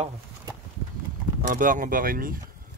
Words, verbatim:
Un bar, un bar et demi.